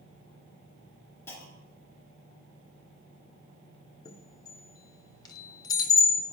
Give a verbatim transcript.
(no speech)